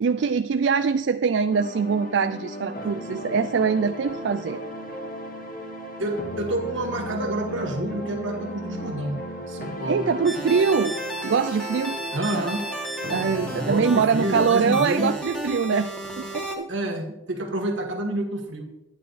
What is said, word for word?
E, o que, e que viagem que você tem ainda assim vontade de falar, putz, essa eu ainda tenho que fazer? Eu, eu tô com uma marcada agora para julho, que é para Campos do Jordão, São Paulo. Eita, pro frio! Gosta de frio? Aham. Ah, eu também mora no calorão, aí gosta de frio, né? É, tem que aproveitar cada minuto do frio.